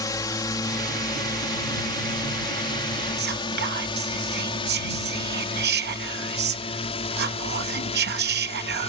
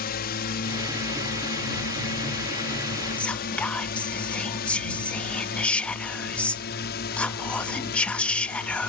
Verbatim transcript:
Sometimes the things you see in the shadows are more than just shadows.